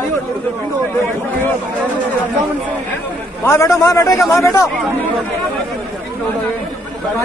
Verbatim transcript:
वहाँ बैठो वहाँ बैठो क्या वहाँ बैठो।